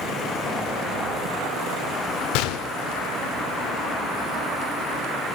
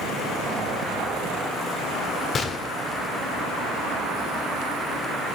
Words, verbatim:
(no speech)